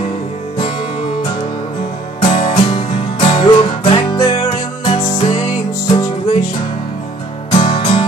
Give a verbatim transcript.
You're back there in that same situation.